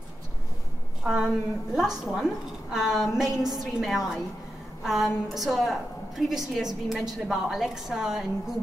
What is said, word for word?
Um, last one, uh, mainstream A I. Um, so uh, previously, as we mentioned about Alexa and Google,